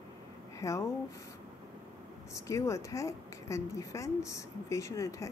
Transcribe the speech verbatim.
health, skill attack and defense, invasion attack,